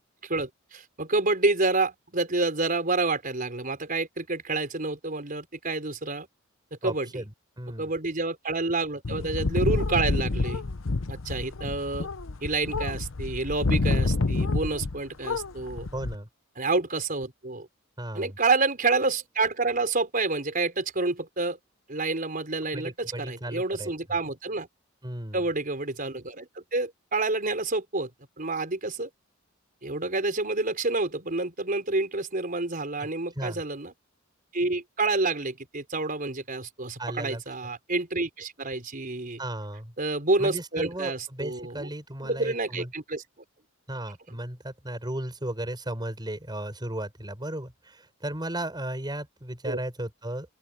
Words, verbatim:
खेळत. मग कबड्डी जरा त्यातल्या त्यात जरा बरा वाटायला लागला. मग आता काय क्रिकेट खेळायचं नव्हतं म्हटल्यावरती काय दुसरा तर कबड्डी. ऑप्शन. मग हं. कबड्डी जेव्हा खेळायला लागलो, तेव्हा त्याच्यातले रूल कळायला लागले. अच्छा इथं ही लाईन काय असते, ही लॉबी काय असते, बोनस पॉइंट काय असतो हो ना. आणि आउट कसा होतो आणि हां. कळायला आणि खेळायला स्टार्ट करायला सोपं आहे. म्हणजे काय टच करून फक्त लाईनला मधल्या लाईनला कबड्डी, टच कबड्डी करायचं. चालू एवढंच म्हणजे करायचं. काम होतं ना. हं. कबड्डी, कबड्डी चालू करायचं. ते कळायला न्यायला सोपं होतं. पण मग आधी कसं एवढं काय त्याच्यामध्ये लक्ष नव्हतं. पण नंतर-नंतर इंटरेस्ट निर्माण झाला आणि मग काय अच्छा. झालं ना, की कळायला लागले, की ते चावडा म्हणजे काय असतो, असा आलं लक्षात. पकडायचा, एंट्री कशी करायची, हां. तर बोनस म्हणजे पॉइंट सर्व काय असतो. बेसिकली तुम्हाला कुठेतरी नाही एक का म्हण एक इंटरेस्ट हां, म्हणतात ना रूल्स वगैरे समजले अ, सुरुवातीला बरोबर. तर मला अ, यात हो. विचारायचं होतं